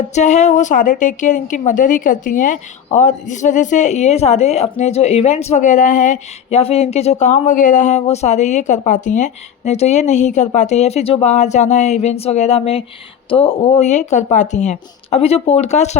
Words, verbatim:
बच्चा है वो सारे टेक केयर इनकी मदर ही करती हैं, और जिस वजह से ये सारे अपने जो इवेंट्स वगैरह हैं या फिर इनके जो काम वगैरह हैं वो सारे ये कर पाती हैं, नहीं तो ये नहीं कर पाते, या फिर जो बाहर जाना है इवेंट्स वगैरह में तो वो ये कर पाती हैं। अभी जो पॉडकास्ट